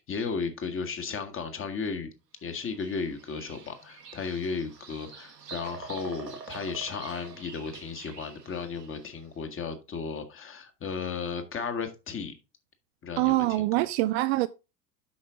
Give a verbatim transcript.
也有一个就是香港唱粤语，也是一个粤语歌手吧，他有粤语歌，然后他也是唱 R and B 的，我挺喜欢的，不知道你有没有听过，叫做呃 Gareth T， 不知道你有没有听过？哦，我蛮喜欢他的